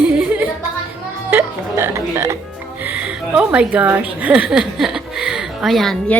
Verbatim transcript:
Oh my gosh. O yan, yan.